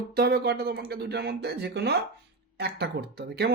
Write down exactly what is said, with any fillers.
করতে হবে কটা তোমাকে দুটার মধ্যে যে কোনো একটা করতে হবে। কেমন?